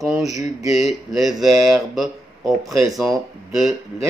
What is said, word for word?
conjuguer les verbes au présent de l'indicatif.